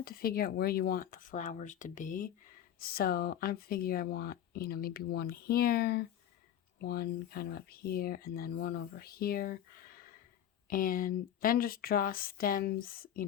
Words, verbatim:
to figure out where you want the flowers to be. So I figure I want, you know, maybe one here, one kind of up here, and then one over here. And then just draw stems, you